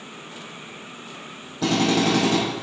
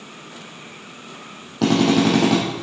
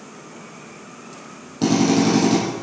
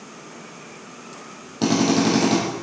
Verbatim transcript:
(no speech)